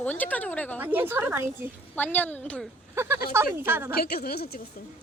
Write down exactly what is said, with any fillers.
언제까지 오래가? 만년 철은 아니지. 만년 불. 철은 이상하잖아. 기억해서 동영상 찍었어.